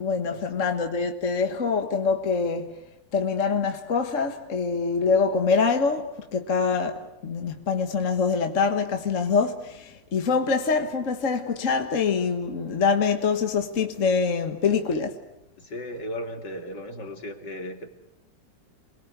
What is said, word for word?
Bueno, Fernando, te, te dejo, tengo que terminar unas cosas eh, y luego comer algo, porque acá en España son las dos de la tarde, casi las dos. Y fue un placer, fue un placer escucharte y darme todos esos tips de películas. Sí, igualmente, lo mismo, Lucía. Que, que